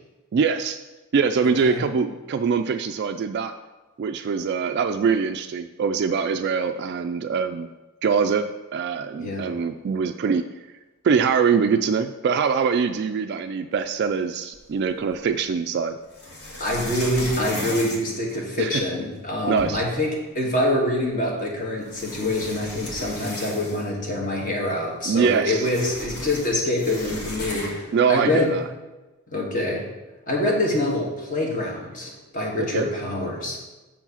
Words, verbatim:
Yes, yes. I've been doing a couple couple non-fiction, so I did that, which was uh, that was really interesting. Obviously about Israel and um, Gaza, uh, yeah. um, was pretty pretty harrowing, but good to know. But how, how about you? Do you read like any bestsellers? You know, kind of fiction side. I really, I really do stick to fiction. Um, nice. I think if I were reading about the current situation, I think sometimes I would want to tear my hair out. So yes. it was it's just escapism for me. No, I, I read, get that. Okay. I read this novel, Playground, by Richard Powers.